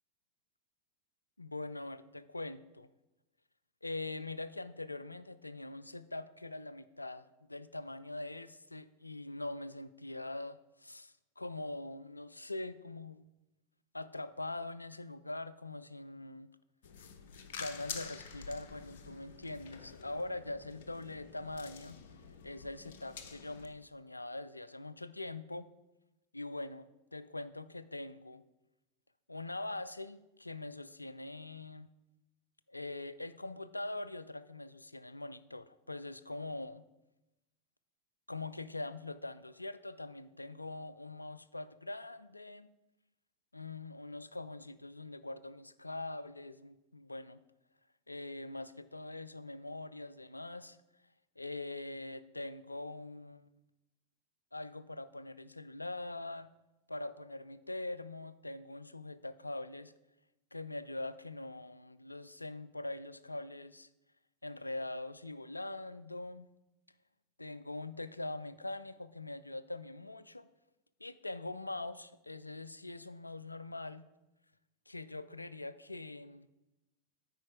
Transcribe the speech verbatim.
Bueno, a ver, te cuento. Eh, mira que anteriormente tenía un setup que era la mitad del tamaño de este y no me sentía como, no sé, como atrapado en ese lugar, como sin ganas de respirar, no sé si tú me entiendes. Ahora ya es el doble de tamaño, es el setup que yo me soñaba desde hace mucho tiempo y bueno, te cuento que tengo una base que me sostiene eh, el computador y otra que me sostiene el monitor. Pues es como, como que quedan flotando, ¿cierto? También tengo un mousepad grande, mm, unos cajoncitos donde guardo mis cables, bueno, eh, más que todo eso, memorias, demás. Eh, tengo un- algo para poner el celular, para poner mi termo, tengo un sujetacables que me ayuda a que no los estén por ahí los cables enredados y volando. Tengo un teclado mecánico que me ayuda también mucho. Y tengo un mouse, ese sí es un mouse normal, que yo creería que